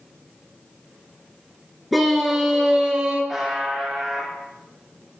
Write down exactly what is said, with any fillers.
(no speech)